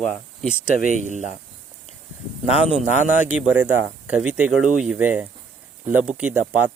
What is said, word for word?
ಇಷ್ಟವೇ ಇಲ್ಲ. ನಾನು ನಾನಾಗಿ ಬರೆದ ಕವಿತೆಗಳೂ ಇವೆ, ಲಬುಕಿದ ಪಾತ್ರ